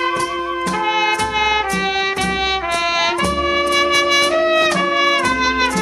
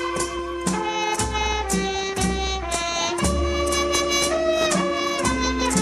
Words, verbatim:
(no speech)